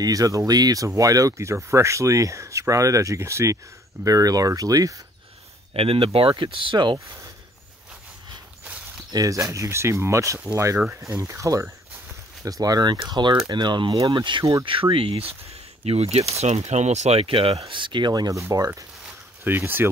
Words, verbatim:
These are the leaves of white oak. These are freshly sprouted, as you can see, a very large leaf. And then the bark itself is, as you can see, much lighter in color. It's lighter in color, and then on more mature trees, you would get some almost like uh, scaling of the bark. So you can see a